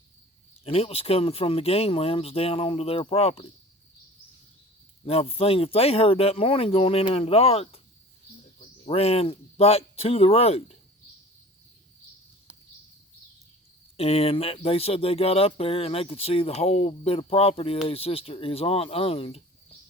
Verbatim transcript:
And it was coming from the game lands down onto their property. Now, the thing, if they heard that morning going in there in the dark, ran back to the road. And they said they got up there and they could see the whole bit of property that his sister, his aunt owned